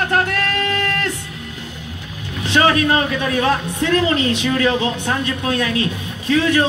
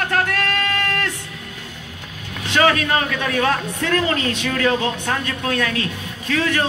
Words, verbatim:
商品の受け取りはセレモニー終了後さんじゅっぷん以内に球場